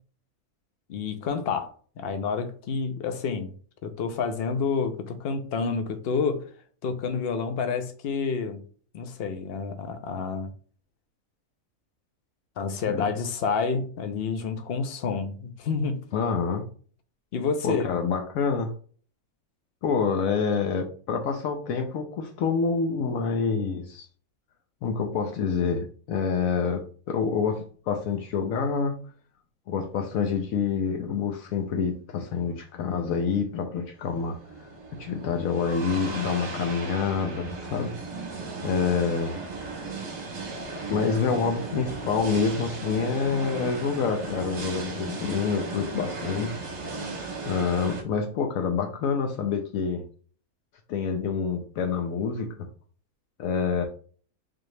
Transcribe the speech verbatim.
e cantar. Aí na hora que, assim, que eu tô fazendo, que eu tô cantando, que eu tô tocando violão, parece que, não sei, a, a, a ansiedade sai ali junto com o som. Aham. E Pô, você? cara, bacana. Pô, é, para passar o tempo eu costumo mais, como que eu posso dizer? É, eu, eu gosto bastante de jogar, eu gosto bastante de, eu vou sempre estar saindo de casa aí para praticar uma atividade ao ar livre, dar uma caminhada, sabe? Mas meu hobby principal mesmo assim é, é jogar, cara, jogar videogame, eu curto bastante. Ah, mas, pô, cara, bacana saber que tem ali um pé na música.